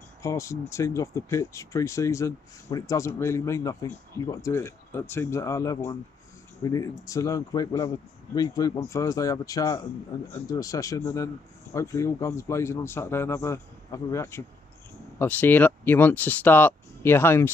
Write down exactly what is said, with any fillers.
passing teams off the pitch pre-season when it doesn't really mean nothing. You've got to do it at teams at our level, and we need to learn quick. We'll have a regroup on Thursday, have a chat and, and, and do a session, and then hopefully all guns blazing on Saturday and have a, have a reaction. Obviously you want to start your home